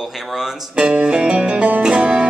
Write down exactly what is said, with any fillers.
hammer-ons.